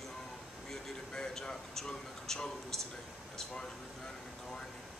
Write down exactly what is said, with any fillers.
Um, Mia did a bad job controlling the controllables today as far as rebounding and going.